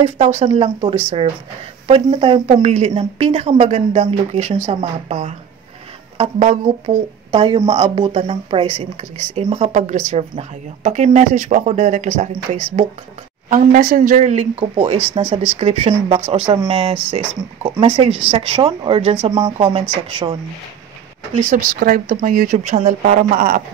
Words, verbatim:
five thousand lang to reserve, pwede na tayong pumili ng pinakamagandang location sa mapa. At bago po tayo maabutan ng price increase, eh makapag-reserve na kayo. Paki-message po ako directly sa aking Facebook. Ang messenger link ko po is nasa description box or sa message, message section or dyan sa mga comment section. Please subscribe to my YouTube channel para ma-update